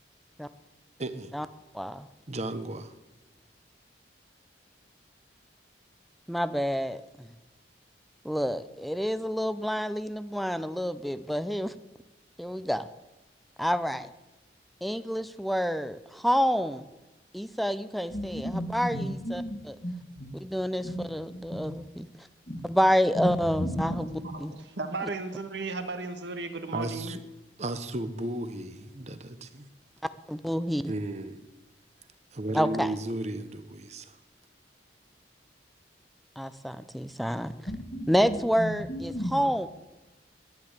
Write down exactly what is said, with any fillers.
Jangwa. Jangwa. My bad. Look, it is a little blind leading the blind a little bit, but here, here we go. All right. English word, home. Issa, you can't say it. Habari, Issa. We doing this for the, the other people. Habari, uh, Sahabuhi. Habari nzuri, habari nzuri, good morning. Asubuhi, dadati. Asubuhi. Mm. Habari okay. Nzuri, ndugu Issa. Asante sana. Next word is home.